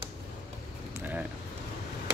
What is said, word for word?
É.